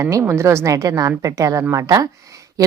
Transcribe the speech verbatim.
అన్ని ముందు రోజు నైటే నానపెట్టేయాలన్నమాట.